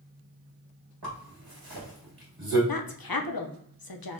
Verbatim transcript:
The... That's capital, said Jasper.